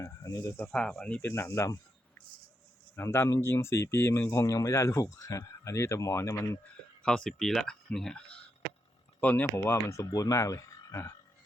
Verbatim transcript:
อันนี้ดูสภาพอันนี้เป็นหนามดำหนามดำจริงๆสี่ปีมันคงยังไม่ได้ลูกอันนี้แต่หมอนเนี่ยมันเข้าสิบปีแล้วนี่ฮะต้นเนี้ยผมว่ามันสมบูรณ์มากเลยอ่า